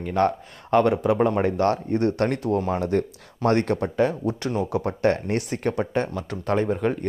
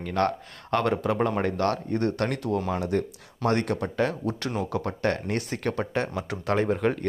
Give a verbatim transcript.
தொடங்கினார். அவர் பிரபலமடைந்தார். இது தனித்துவமானது. மதிக்கப்பட்ட, உற்று நோக்கப்பட்ட, நேசிக்கப்பட்ட மற்றும் தலைவர்கள்